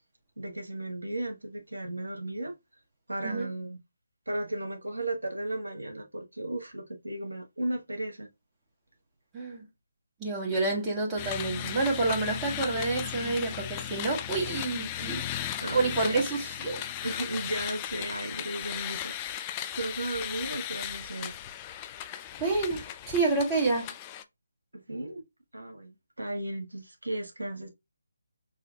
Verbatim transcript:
de que se me envíe antes de quedarme dormida para, Ujú. para que no me coja la tarde en la mañana, porque, uff, lo que te digo, me da una pereza. Yo, yo la entiendo totalmente. Bueno, por lo menos te acordé de eso de ella, porque si no, uy, uniforme sucio. Bueno, sí, yo creo que ya. ¿Sí? Ah, bueno. Está bien, entonces, ¿qué es? ¿Qué haces?